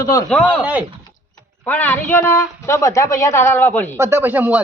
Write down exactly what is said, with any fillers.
તો જો પણ હારી જો ને તો બધા પૈસા તારા આલવા પડશે. બધા પૈસા હું